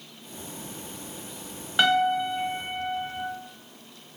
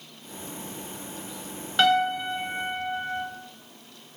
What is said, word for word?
(no speech)